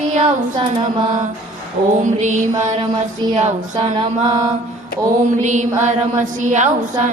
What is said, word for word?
औसनमा ओम ह्रीं अरमसि औसनमा ओम ह्रीं अरमसि औसनमा